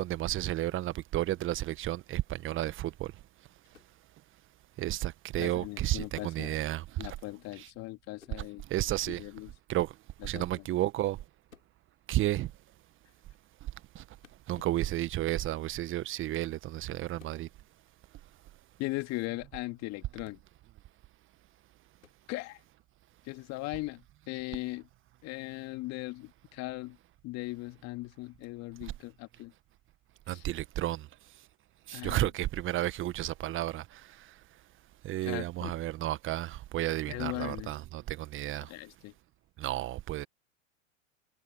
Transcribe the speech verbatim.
donde más se celebran las victorias de la selección española de fútbol. Esta creo que sí tengo ni idea. Esta sí, creo, si no me equivoco, que nunca hubiese dicho esa, hubiese dicho Cibeles, donde celebra el Madrid. ¿Quién descubrió el antielectrón? ¿Qué? ¿Qué es esa vaina? Eh, Elder, Carl Davis, Anderson, Edward Victor Apple. Antielectrón. Ah. Yo creo que es primera vez que escucho esa palabra. Eh, ah, vamos a ver, no, acá voy a adivinar, Edward, la verdad, no tengo ni idea. No, puede